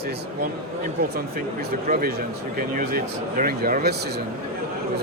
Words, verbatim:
This is one important thing with the provisions. You can use it during the harvest season.